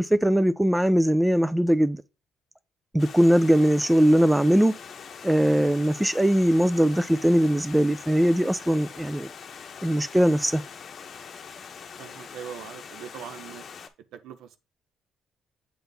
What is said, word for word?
الفكرة إن أنا بيكون معايا ميزانية محدودة جدًا، بتكون ناتجة من الشغل اللي أنا باعمله، آآ ما فيش أي مصدر دخل تاني بالنسبة لي، فهي دي أصلًا يعني المشكلة نفسها. فاهمك أيوه وعارف قد إيه طبعًا التكلفة ص